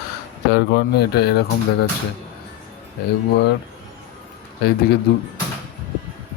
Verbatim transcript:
যার কারণে এটা এরকম দেখাচ্ছে। এবার এইদিকে দু